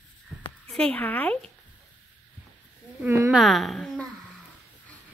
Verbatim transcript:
Say hi. Ma. Ma.